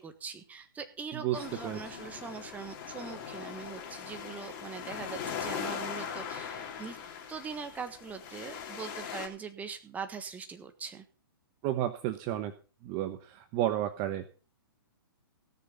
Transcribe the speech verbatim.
করছি। তো এইরকম বুঝতে ধরনের পেরেছি। আসলে সমস্যার মু সম্মুখীন আমি হচ্ছি। যেগুলো মানে দেখা যাচ্ছে যে আমার মূলত নিত্যদিনের কাজগুলোতে বলতে পারেন যে বেশ বাধা সৃষ্টি করছে। প্রভাব ফেলছে অনেক ব বড় আকারে।